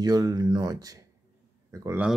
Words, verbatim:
Noche. Recordando